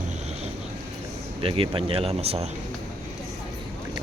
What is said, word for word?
Biagi panjala masa